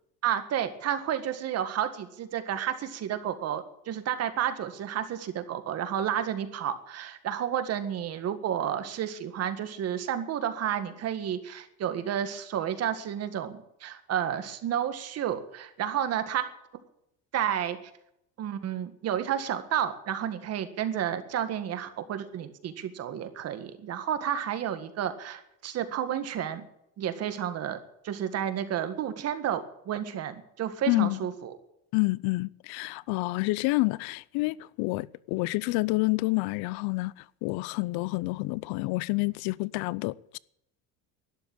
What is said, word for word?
啊，对，它会就是有好几只这个哈士奇的狗狗，就是大概八九只哈士奇的狗狗，然后拉着你跑，然后或者你如果是喜欢就是散步的话，你可以有一个所谓叫是那种呃 snowshoe，然后呢，它在嗯有一条小道，然后你可以跟着教练也好，或者是你自己去走也可以，然后它还有一个是泡温泉。也非常的，就是在那个露天的温泉就非常舒服。嗯嗯，哦，是这样的，因为我我是住在多伦多嘛，然后呢，我很多很多很多朋友，我身边几乎大部都